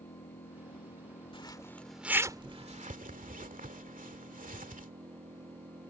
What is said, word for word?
(no speech)